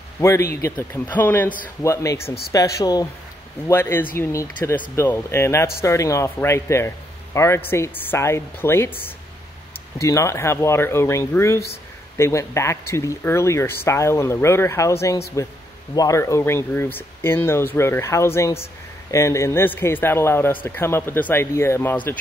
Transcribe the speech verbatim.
Where do you get the components? What makes them special? What is unique to this build? And that's starting off right there. R X eight side plates do not have water O-ring grooves. They went back to the earlier style in the rotor housings with water O-ring grooves in those rotor housings. And in this case, that allowed us to come up with this idea at Mazda